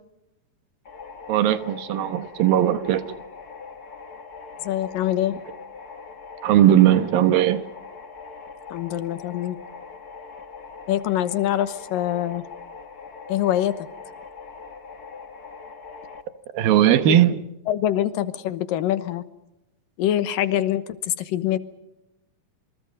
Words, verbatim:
وعليكم السلام ورحمة الله وبركاته. ازيك عامل ايه؟ الحمد لله، انت عاملة ايه؟ الحمد لله تمام. ايه كنا عايزين نعرف آه، ايه هواياتك؟ هواياتي. الحاجة اللي انت بتحب تعملها، ايه الحاجة اللي انت بتستفيد منها؟